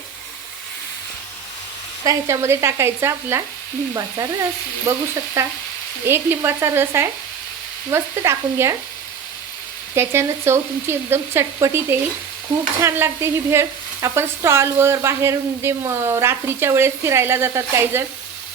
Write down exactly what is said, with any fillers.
आता ह्याच्यामध्ये टाकायचा आपला लिंबाचा रस. बघू शकता एक लिंबाचा रस आहे. मस्त टाकून घ्या. त्याच्यानं चव तुमची एकदम चटपटीत येईल. खूप छान लागते ही भेळ. आपण स्टॉलवर बाहेर म्हणजे रात्रीच्या वेळेस फिरायला जातात काही जण,